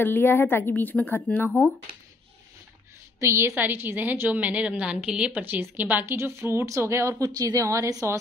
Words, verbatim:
कर लिया है ताकि बीच में खत्म ना हो। तो ये सारी चीज़ें हैं जो मैंने रमज़ान के लिए परचेज़ की। बाकी जो फ्रूट्स हो गए और कुछ चीज़ें और है, सॉस